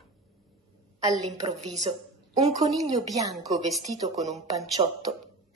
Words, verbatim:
All'improvviso, un coniglio bianco vestito con un panciotto